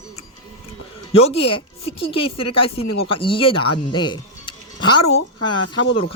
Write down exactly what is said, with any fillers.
여기에 스킨 케이스를 깔 수 있는 것과 이게 나왔는데 바로 하나 사보도록